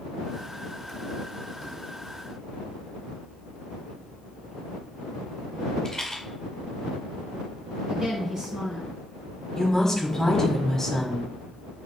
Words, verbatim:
Again he smiled. You must reply to him, my son.